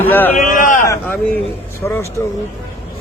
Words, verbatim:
আমি স্বরাষ্ট্র